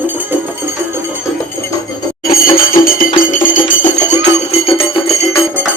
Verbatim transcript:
(no speech)